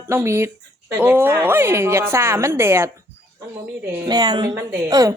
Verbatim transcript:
น้องบีโอ้ยอยากซ่ามันแดดมันบ่มีแดดแม่นมันแดดเออ